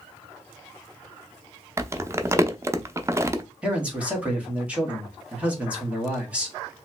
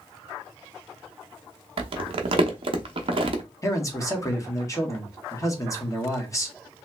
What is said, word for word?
Parents were separated from their children, and husbands from their wives.